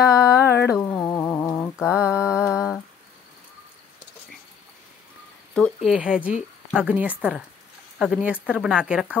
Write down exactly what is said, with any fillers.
लाड़ों का। तो यह है जी अग्नि अस्त्र, अग्नि अस्त्र बना के रखा